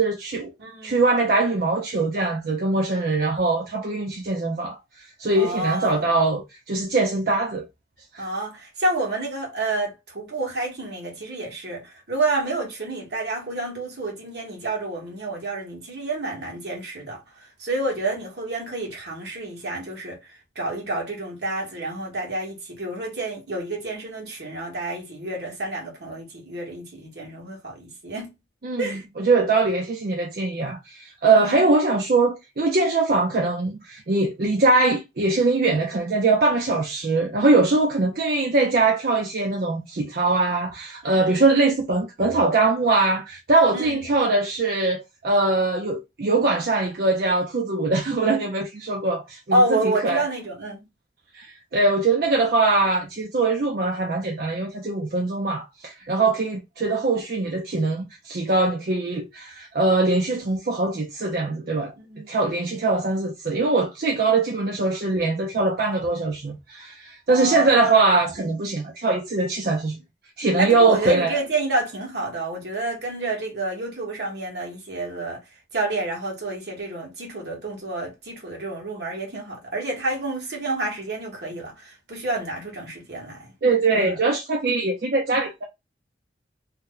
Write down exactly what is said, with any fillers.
是去、嗯、去外面打羽毛球这样子，跟陌生人，然后他不愿意去健身房，所以也挺难找到就是健身搭子。哦，像我们那个呃徒步 hiking 那个，其实也是，如果要没有群里大家互相督促，今天你叫着我，明天我叫着你，其实也蛮难坚持的。所以我觉得你后边可以尝试一下，就是找一找这种搭子，然后大家一起，比如说健有一个健身的群，然后大家一起约着三两个朋友一起约着一起去健身会好一些。嗯，我觉得有道理，谢谢你的建议啊。呃，还有我想说，因为健身房可能你离家也是有点远的，可能将近要半个小时，然后有时候可能更愿意在家跳一些那种体操啊，呃，比如说类似本本草纲目啊。但我最近跳的是、嗯、呃油油管上一个叫兔子舞的，我不知道你有没有听说过，名字挺可爱。哦，我我知道那种，嗯。对，我觉得那个的话，其实作为入门还蛮简单的，因为它只有五分钟嘛，然后可以随着后续你的体能提高，你可以呃连续重复好几次这样子，对吧？跳连续跳了三四次，因为我最高的记录那时候是连着跳了半个多小时，但是现在的话可能不行了，跳一次就气喘吁吁，体能又回来。我觉得你这个建议倒挺好的，我觉得跟着这个 YouTube 上面的一些个教练，然后做一些这种基础的动作，基础的这种入门也挺好的，而且它用碎片化时间就可以了，不需要你拿出整时间来。对对，主要是它可以也可以在家里。